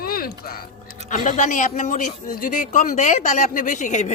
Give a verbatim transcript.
আমরা জানি আপনি মরিচ যদি কম দেয় তাহলে আপনি বেশি খাইবেন।